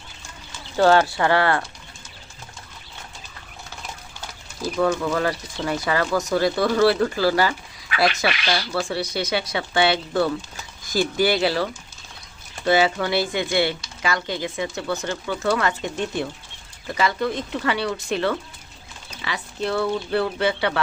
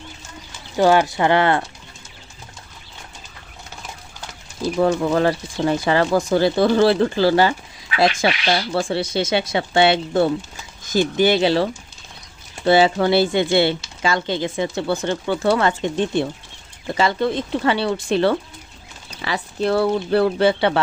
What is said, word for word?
তো আর সারা কি বলবো, বলার কিছু নাই। সারা বছরে তো রোদ উঠলো না, এক সপ্তাহ, বছরের শেষ এক সপ্তাহ একদম শীত দিয়ে গেল। তো এখন এই যে যে কালকে গেছে হচ্ছে বছরের প্রথম, আজকে দ্বিতীয়। তো কালকেও একটুখানি উঠছিল, আজকেও উঠবে উঠবে একটা